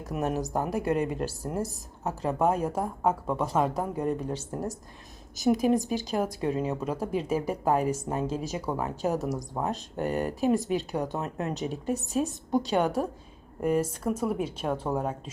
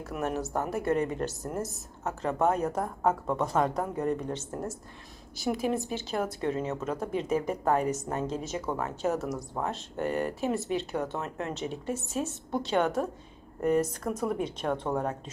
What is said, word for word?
yakınlarınızdan da görebilirsiniz. Akraba ya da akbabalardan görebilirsiniz. Şimdi temiz bir kağıt görünüyor burada. Bir devlet dairesinden gelecek olan kağıdınız var. E, temiz bir kağıt öncelikle. Siz bu kağıdı e, sıkıntılı bir kağıt olarak düşünün.